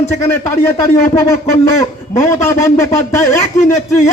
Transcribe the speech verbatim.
সেখানে তাড়িয়ে তাড়িয়ে উপভোগ করলো মমতা বন্দ্যোপাধ্যায় একই নেত্রী